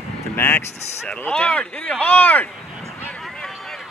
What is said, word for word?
To Max to settle it down. Hard, hit it hard!